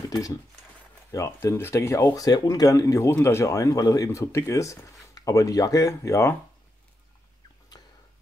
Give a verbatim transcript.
Edition. Ja, den stecke ich auch sehr ungern in die Hosentasche ein, weil er eben so dick ist. Aber in die Jacke, ja,